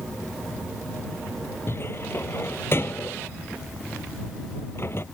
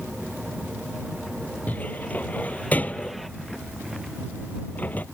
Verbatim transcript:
(no speech)